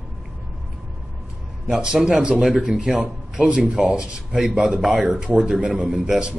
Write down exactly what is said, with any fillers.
Now, sometimes the lender can count closing costs paid by the buyer toward their minimum investment.